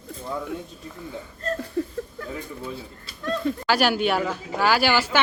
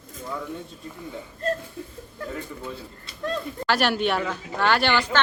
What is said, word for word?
రాజు అంది రాజా వస్తా